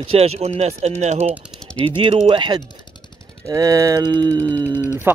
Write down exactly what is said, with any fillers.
تفاجئوا الناس انه يديروا واحد الفقره